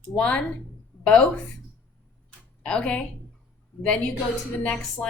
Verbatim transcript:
one, both. Okay. Then you go to the next slide.